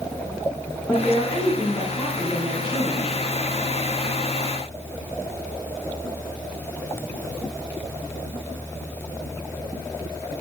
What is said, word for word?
Under anything that happened in that change.